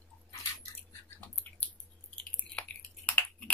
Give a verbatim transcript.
(no speech)